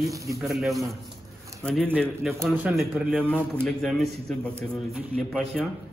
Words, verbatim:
du prélèvement. On dit les, les conditions de prélèvement pour l'examen cytobactériologique. Les patients